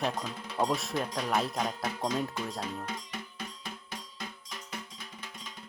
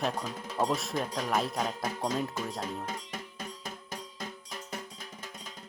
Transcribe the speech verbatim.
তো এখন অবশ্যই একটা লাইক আর একটা কমেন্ট করে জানিও।